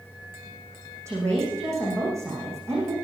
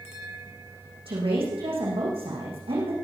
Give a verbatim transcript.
To raise the dress on both sides and